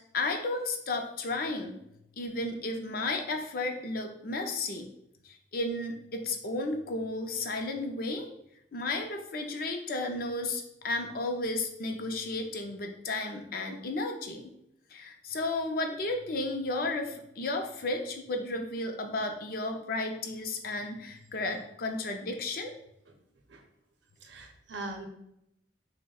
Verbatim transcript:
I don't stop trying, even if my effort look messy. In its own cool, silent way, my refrigerator knows I'm always negotiating with time and energy. So, what do you think your ref- your fridge would reveal about your priorities and gra- contradiction? Um,